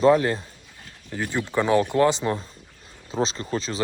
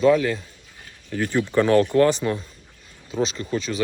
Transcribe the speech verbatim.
Далі YouTube канал класно. Трошки хочу